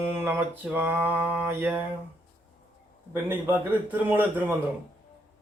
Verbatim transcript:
ஓம் நமச்சிவாய. இப்போ இன்னைக்கு பார்க்குறது திருமூலர் திருமந்திரம்.